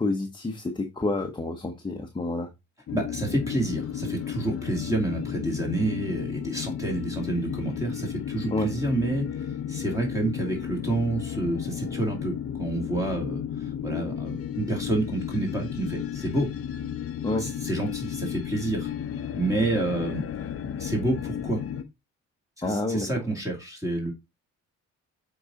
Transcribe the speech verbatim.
positif, c'était quoi ton ressenti à ce moment-là? Bah, ça fait plaisir, ça fait toujours plaisir, même après des années et des centaines et des centaines de commentaires, ça fait toujours Ouais, plaisir, mais c'est vrai quand même qu'avec le temps, ce ça s'étiole un peu. Quand on voit, heu, voilà, heu, une personne qu'on ne connaît pas qui nous fait: «C'est beau», ouais, c c'est gentil, ça fait plaisir, mais heu, c'est beau pourquoi? C'est ah oui, c'est ça d'accord. qu'on cherche, c'est le